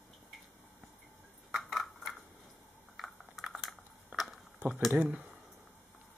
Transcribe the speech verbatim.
Pop it in.